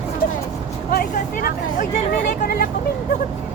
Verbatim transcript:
Okay. O, ikaw, sino? Uy, Jelmina, ikaw na lang kumindot.